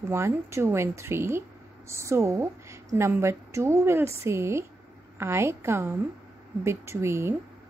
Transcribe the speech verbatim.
one, two and three. So number two will say I come between